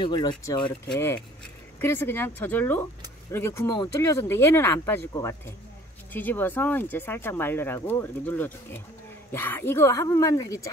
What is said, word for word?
근육을 넣었죠. 이렇게. 그래서 그냥 저절로 이렇게 구멍은 뚫려졌는데 얘는 안 빠질 것 같아. 뒤집어서 이제 살짝 말르라고 이렇게 눌러줄게요. 야, 이거 화분 만들기 짱